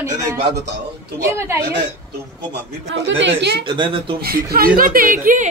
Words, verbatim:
नहीं, एक बात बताओ तुम, ये बताइए तुमको मम्मी पे, नहीं नहीं तुम सीख लिए।